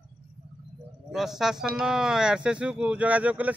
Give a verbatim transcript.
प्रशासन आरसीएस को जोगाजोग कले